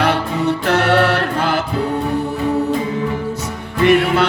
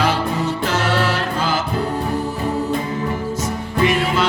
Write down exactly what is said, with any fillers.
Aku terhapus firman